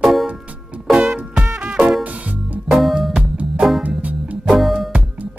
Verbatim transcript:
(no speech)